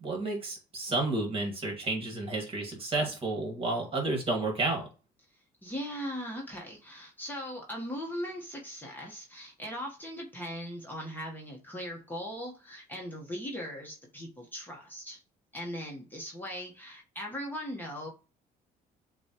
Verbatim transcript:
What makes some movements or changes in history successful while others don't work out? Yeah, okay. So a movement's success, it often depends on having a clear goal and the leaders the people trust. And then this way, everyone knows